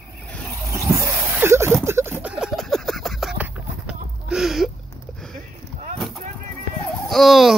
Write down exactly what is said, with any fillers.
Oh.